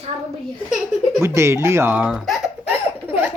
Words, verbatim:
Bu değerli ya.